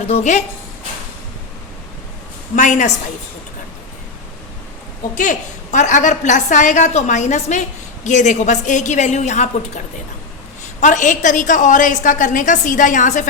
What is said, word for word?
दोगे minus five put कर दोगे। ओके, और अगर प्लस आएगा तो माइनस में ये देखो बस ए की वैल्यू यहाँ पुट कर देना। और एक तरीका और है इसका करने का, सीधा यहाँ से